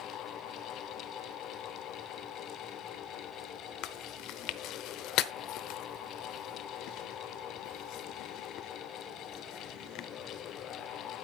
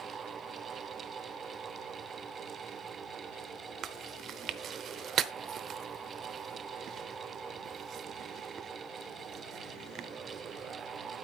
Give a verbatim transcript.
(no speech)